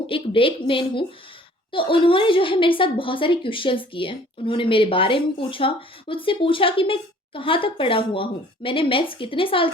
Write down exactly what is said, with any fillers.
एक break man हूँ, तो उन्होंने जो है मेरे साथ बहुत सारे क्वेश्चंस किए। उन्होंने मेरे बारे में पूछा, मुझसे पूछा कि मैं कहाँ तक पढ़ा हुआ हूँ, मैंने मैथ्स कितने साल